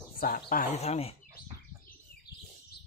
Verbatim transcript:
สาป่าอยู่ทางนี้